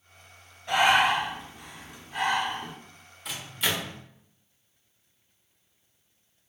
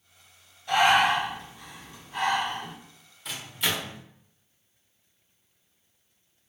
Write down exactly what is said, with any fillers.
(no speech)